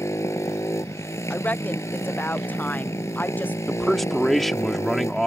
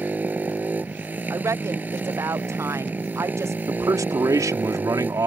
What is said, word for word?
I reckon it's about time. I just... The perspiration was running off.